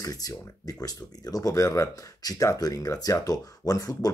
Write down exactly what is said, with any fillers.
descrizione di questo video. Dopo aver citato e ringraziato OneFootball,